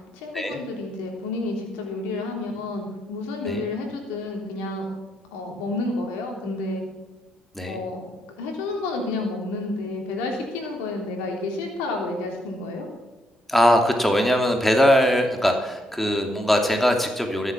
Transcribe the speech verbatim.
네. 친구분들이 이제 본인이 직접 요리를 하면 무슨 네. 요리를 해 주든 그냥 어 먹는 거예요. 근데 네. 어 그 해 주는 거는 그냥 먹는데 배달시키는 거에는 "내가 이게 싫다."라고 얘기하시는 거예요? 아 그쵸. 왜냐하면은 배달 그러니까 그 뭔가 제가 직접 요리를